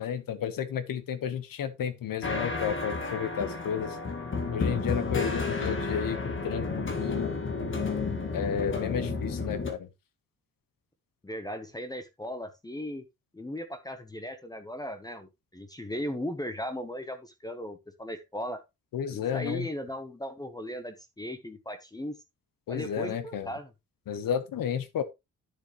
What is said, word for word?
É, então, parecia que naquele tempo a gente tinha tempo mesmo, né, pra, pra aproveitar as coisas. Hoje em dia, na correria do dia a dia aí, com o trampo, é bem mais difícil, né, cara? Verdade, saía da escola assim e não ia para casa direto, né? Agora, né? A gente veio o Uber já, a mamãe já buscando o pessoal na escola. A Pois gente é, saía né? ainda, dar um, dar um rolê, andar de skate, de patins. Mas Pois é, depois, né, cara? cara, Exatamente, pô.